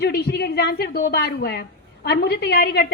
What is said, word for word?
judiciary का exam सिर्फ दो बार हुआ है और मुझे तैयारी करते